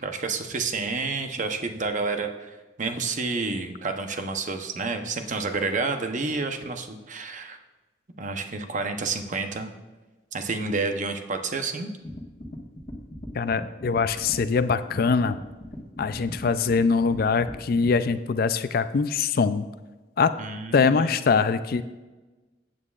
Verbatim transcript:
Eu acho que é suficiente, eu acho que da galera, mesmo se cada um chama seus, né? Sempre tem uns agregados ali, eu acho que nosso, acho que quarenta, cinquenta. Mas tem ideia de onde pode ser assim? Cara, eu acho que seria bacana a gente fazer num lugar que a gente pudesse ficar com som até Hum, mais tarde, que